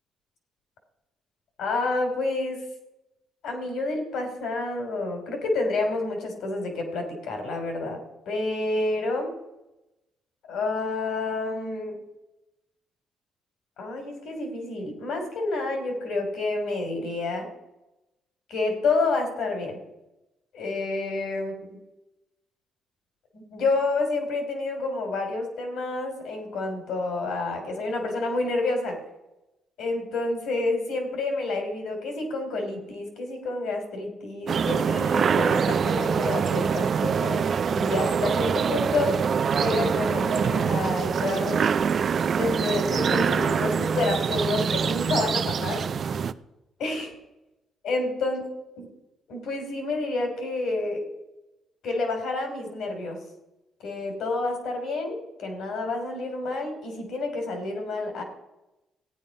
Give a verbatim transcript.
Ah, pues, a mí yo del pasado, creo que tendríamos muchas cosas de qué platicar, la verdad, pero, am, ay, es que es difícil. Más que nada, yo creo que me diría que todo va a estar bien. Em, yo siempre he tenido como varios temas en cuanto a que soy una persona muy nerviosa. Entonces, siempre me la he vivido que sí con colitis, que sí con gastritis, que sí con articulaciones y hasta en el físico llega a tener cosas fuertes. Entonces, pues súper absurdo que nunca van a pasar. Entonces, pues sí me diría que, que le bajara mis nervios, que todo va a estar bien, que nada va a salir mal y si tiene que salir mal,